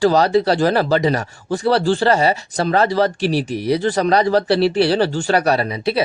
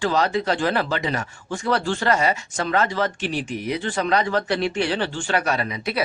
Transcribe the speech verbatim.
वाद का जो है ना बढ़ना। उसके बाद दूसरा है साम्राज्यवाद की नीति। ये जो साम्राज्यवाद का नीति है जो ना दूसरा कारण है, ठीक है।